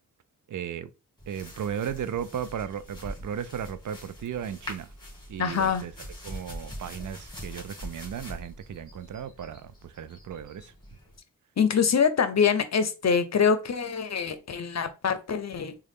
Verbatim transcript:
eh, eh, proveedores de ropa para, ro- eh, pa- roles para ropa deportiva en China. Y bueno, Ajá. te sale como páginas que ellos recomiendan, la gente que ya ha encontrado para buscar esos proveedores. Inclusive también, este, creo que en la parte de